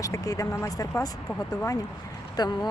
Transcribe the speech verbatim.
Таки йдемо на майстер-клас по готуванню, тому